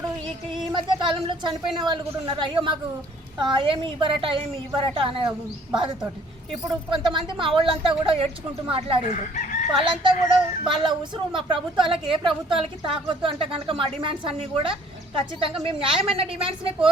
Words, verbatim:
ఈ మధ్య కాలంలో చనిపోయిన వాళ్ళు కూడా ఉన్నారు. అయ్యో మాకు ఏమి ఇవ్వరట ఏమి ఇవ్వరట అనే బాధతోటి. ఇప్పుడు కొంతమంది మా వాళ్ళంతా కూడా ఏడ్చుకుంటూ మాట్లాడిండ్రు. వాళ్ళంతా కూడా వాళ్ళ ఉసురు మా ప్రభుత్వాలకి ఏ ప్రభుత్వాలకి తాకొద్దు అంటే కనుక మా డిమాండ్స్ అన్నీ కూడా ఖచ్చితంగా మేము న్యాయమైన డిమాండ్స్ని